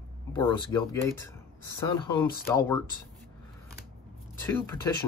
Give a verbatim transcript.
Boros Guildgate, Sunhome Stalwart, two Petition